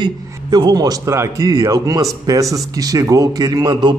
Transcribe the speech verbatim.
Eu vou mostrar aqui algumas peças que chegou, que ele mandou